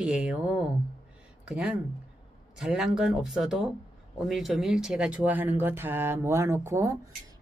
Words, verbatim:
예요. 그냥 잘난 건 없어도 오밀조밀 제가 좋아하는 거 다 모아놓고